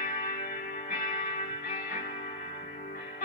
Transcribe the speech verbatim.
(no speech)